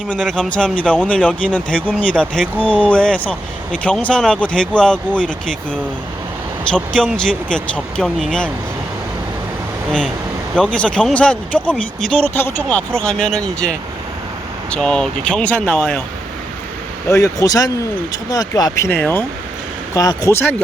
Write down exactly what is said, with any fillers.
은혜를 감사합니다. 오늘 여기는 대구입니다. 대구에서 경산하고 대구하고 이렇게 그 접경지, 이렇게 접경이 아니지. 예. 여기서 경산 조금 이, 이 도로 타고 조금 앞으로 가면은 이제 저기 경산 나와요. 여기 고산 초등학교 앞이네요. 아, 고산